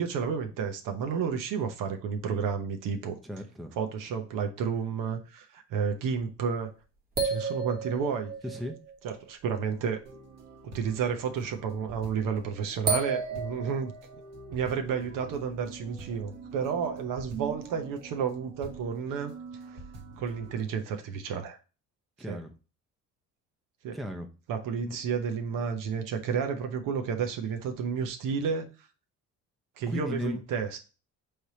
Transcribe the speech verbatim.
Io ce l'avevo in testa, ma non lo riuscivo a fare con i programmi tipo Certo. Photoshop, Lightroom, eh, GIMP, ce ne sono quanti ne vuoi. Sì, sì. Certo, sicuramente utilizzare Photoshop a un, a un livello professionale mm, mi avrebbe aiutato ad andarci vicino, però la svolta io ce l'ho avuta con, con l'intelligenza artificiale. Sì. Chiaro, Sì. chiaro. La pulizia dell'immagine, cioè creare proprio quello che adesso è diventato il mio stile, che io Quindi avevo nel, in testa.